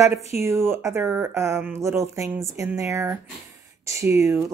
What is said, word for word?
Got a few other um, little things in there to